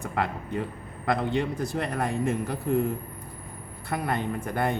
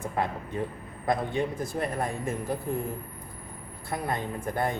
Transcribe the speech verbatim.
จะปาดออกเยอะปาดออกเยอะมันจะช่วยอะไรหนึ่งก็คือข้างในมันจะได้